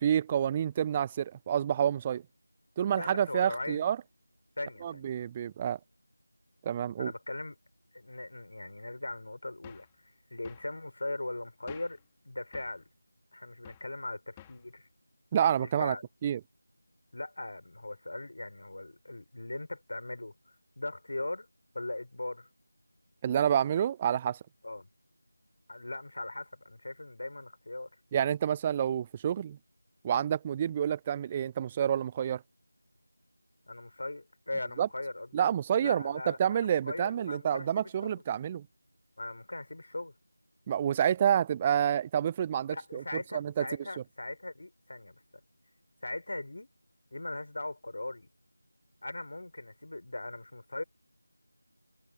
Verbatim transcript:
في قوانين تمنع السرقة فأصبح هو مسير. طول ما الحاجة فيها ايوه عايز اختيار ثانيه هو ثانيه بي- بيبقى تمام. انا قول. بتكلم ن... ن- يعني نرجع للنقطه الاولى. الانسان مسير ولا مخير؟ ده فعل، احنا مش بنتكلم على التفكير. لا أنا بتكلم على انت التفكير. لا، هو السؤال يعني هو ال- ال- اللي انت بتعمله ده اختيار ولا اجبار؟ اللي أنا بعمله على حسب. اه. لا مش على حسب، انا شايف ان دايما اختيار. يعني أنت مثلا لو في شغل وعندك مدير بيقولك تعمل إيه، أنت مسير ولا مخير؟ انا مسير، ايه انا بالظبط. مخير قصدي. لا مسير، لا ما هو أنت لا انا بتعمل مسير بتعمل أنت وهختار. قدامك شغل بتعمله. ما انا ممكن اسيب الشغل. ما- وساعتها هتبقى، طب افرض ما لا عندكش فرصة ساعتها إن أنت تسيب ساعتها الشغل. ساعتها دي ثانيه بس. ساعتها دي دي ملهاش دعوه بقراري. انا ممكن اسيب ده، انا مش مسير.